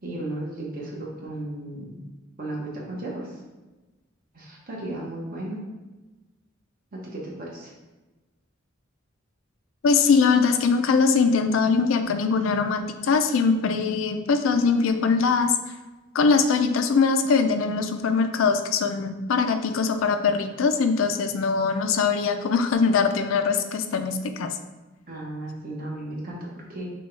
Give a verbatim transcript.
y uno limpia solo con, con agüita con hierbas. Eso estaría muy bueno. ¿A ti qué te parece? Pues sí, la verdad es que nunca los he intentado limpiar con ninguna aromática, siempre pues los limpio con las, con las toallitas húmedas que venden en los supermercados que son para gaticos o para perritos, entonces no, no sabría cómo darte una respuesta en este caso. Ah, sí, no, a mí me encanta porque